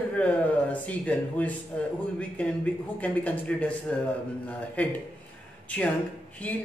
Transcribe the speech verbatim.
uh, seagull who is uh, who we can be who can be considered as um, uh, head, Chiang, he